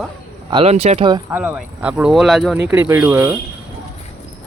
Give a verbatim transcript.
હાલો ને શેઠ હવે હાલો ભાઈ આપણું ઓલા જો નીકળી પડ્યું હવે